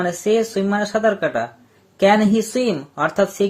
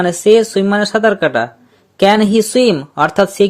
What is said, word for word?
মানে সে সুইম মানে সাঁতার কাটা। ক্যান হি সুইম অর্থাৎ সে